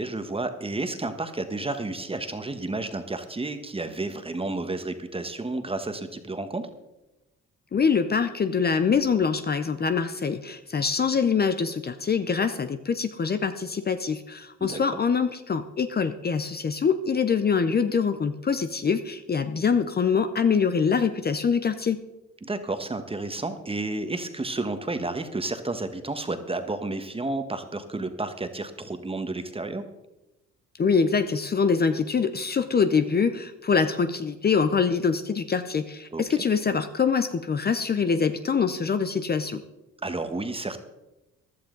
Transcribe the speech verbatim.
Je vois. Et est-ce qu'un parc a déjà réussi à changer l'image d'un quartier qui avait vraiment mauvaise réputation grâce à ce type de rencontre? Oui, le parc de la Maison Blanche, par exemple, à Marseille, ça a changé l'image de ce quartier grâce à des petits projets participatifs. En soi, D'accord. en impliquant écoles et associations, il est devenu un lieu de rencontre positive et a bien grandement amélioré la réputation du quartier. D'accord, c'est intéressant. Et est-ce que selon toi, il arrive que certains habitants soient d'abord méfiants par peur que le parc attire trop de monde de l'extérieur? Oui, exact. Il y a souvent des inquiétudes, surtout au début, pour la tranquillité ou encore l'identité du quartier. Est-ce que Ok. tu veux savoir comment est-ce qu'on peut rassurer les habitants dans ce genre de situation? Alors oui, certains